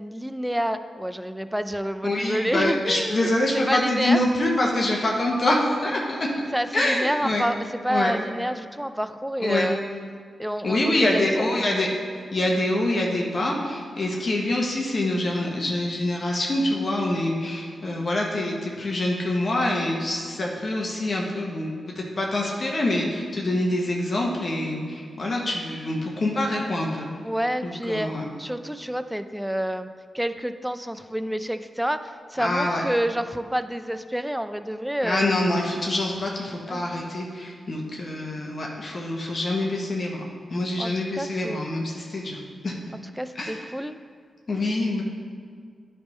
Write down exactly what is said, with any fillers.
Linéaire, ouais, j'arriverai pas à dire le mot, Oui, désolée. bah, je suis désolée, je C'est peux pas pas t'aider linéaire. non plus parce que je fais pas comme toi. C'est assez linéaire, un Ouais, par c'est pas ouais. linéaire du tout un parcours et heu Ouais. et on on Oui, oui, il y a des hauts, il y a des il y a des hauts, il y a des bas et ce qui est bien aussi, c'est nos gér gé générations, tu vois? On est, heu, voilà, tu es tu es plus jeune que moi et ça peut aussi un peu, bon, peut-être pas t'inspirer, mais te donner des exemples et voilà, tu on peut comparer quoi, un peu. Ouais, Donc puis, heu, heu, ouais. surtout, tu vois, tu as été, heu, quelque temps sans trouver de métier et cetera. Ça Ah montre que, ouais. genre, faut pas désespérer en vrai de vrai, Ah heu non, non, il faut toujours se battre, il faut pas Hein. arrêter. Donc, heu, ouais, il faut il faut jamais baisser les bras. Moi, j'ai En jamais tout cas, baissé les bras, c'est même si c'était dur. en tout cas, c'était cool. Oui, b